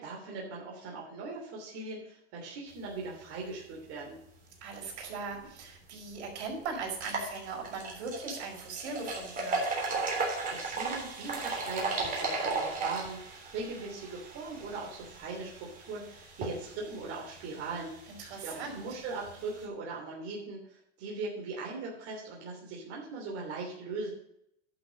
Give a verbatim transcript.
Da findet man oft dann auch neue Fossilien, weil Schichten dann wieder freigespült werden. Alles klar. Wie erkennt man als Anfänger, ob man wirklich ein Fossil gefunden hat? Das Spuren wie Steine auf Farben, regelmäßige Formen oder auch so feine Strukturen wie jetzt Rippen oder auch Spiralen. Ja, und Interessant. Muschelabdrücke oder Ammoniten, die wirken wie eingepresst und lassen sich manchmal sogar leicht lösen.